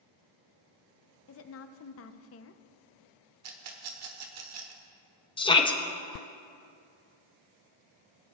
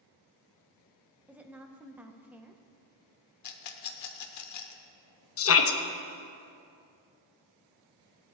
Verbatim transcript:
Is it not some bad affair? Shit!